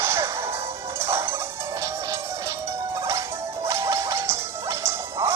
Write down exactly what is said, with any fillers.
(no speech)